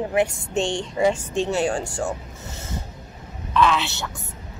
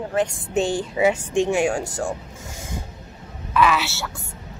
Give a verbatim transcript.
Rest day. Rest day ngayon. So, ah, shucks.